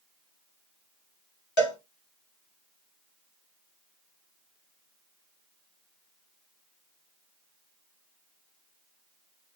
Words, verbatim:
(no speech)